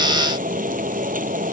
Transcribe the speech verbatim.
(no speech)